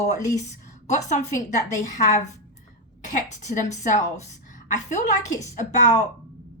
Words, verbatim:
or at least got something that they have kept to themselves. I feel like it's about